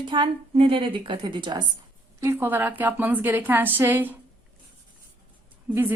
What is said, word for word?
nelere dikkat edeceğiz? İlk olarak yapmanız gereken şey bizi